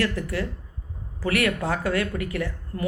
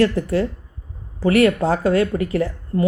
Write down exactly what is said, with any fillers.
த்துக்கு புலியை பார்க்கவே பிடிக்கல.